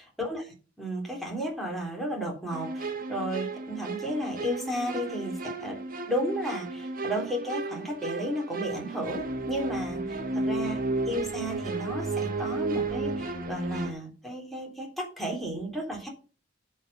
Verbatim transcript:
Đúng rồi, ừm, cái cảm giác, gọi là, rất là đột ngột, rồi th thậm chí là yêu xa đi thì sẽ ờ, đúng là đôi khi cái khoảng cách địa lý nó cũng bị ảnh hưởng, nhưng mà thật ra yêu xa thì nó sẽ có một cái, gọi là, cái cái cái cách thể hiện rất là khác